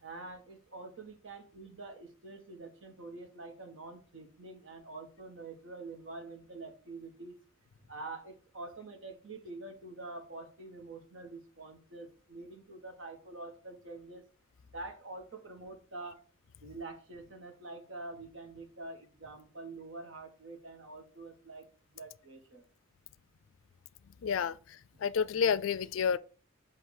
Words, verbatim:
And it's also we can use the stress reduction projects like a non-threatening and also natural environmental activities. Uh, it's automatically triggered to the positive emotional responses leading to the psychological changes that also promote the relaxation as like uh, we can take the example lower heart rate and also as like blood pressure. Yeah, I totally agree with your